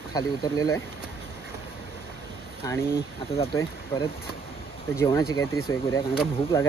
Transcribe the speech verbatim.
खाली उतरलेलो आहे आणि आता जातोय परत तर जेवणाची काहीतरी सोय करूया कारण का भूक लागली